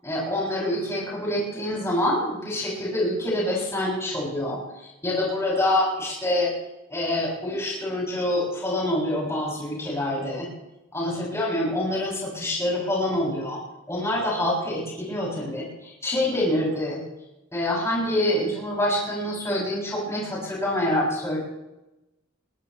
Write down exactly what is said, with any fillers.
Eee, onları ülkeye kabul ettiğin zaman bir şekilde ülkede beslenmiş oluyor ya da burada, işte, eee, uyuşturucu falan oluyor bazı ülkelerde. Anlatabiliyor muyum? Onların satışları falan oluyor. Onlar da halkı etkiliyor tabii. Şey denirdi, eee, hangi cumhurbaşkanının söylediğini çok net hatırlamayarak söylüyorum.